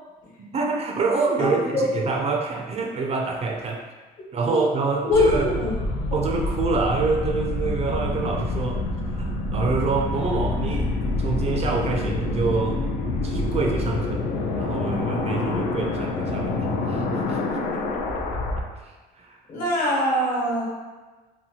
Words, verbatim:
然后有人就寄给他，他看，没办法打开看，然后然后这个，我这边哭了啊，因为这边是那个后来跟老师说，老师说某某某，你从今天下午开始你就继续跪着上课，然后我就那天就跪着上课下午。那